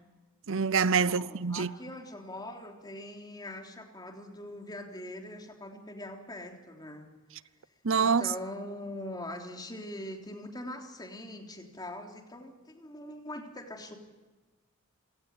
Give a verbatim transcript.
Um lugar mais assim de. Aqui onde eu moro tem as Chapadas do Veadeiro e a Chapada Imperial perto, né? Nossa, Então, a gente tem muita nascente e tal, então tem muita cachoeira.